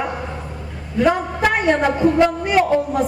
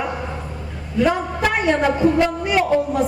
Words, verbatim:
rantta yana kullanılıyor olması